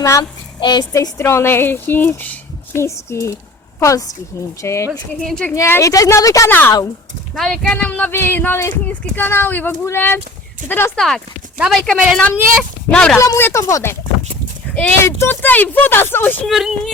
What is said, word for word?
Mam z tej strony chiński, chiński, polski Chińczyk. Polski Chińczyk, nie? I to jest nowy kanał! Nowy kanał, nowy, nowy chiński kanał i w ogóle. To teraz tak, dawaj kamerę na mnie i reklamuję tą wodę. Yy, tutaj woda z ośmiornicy.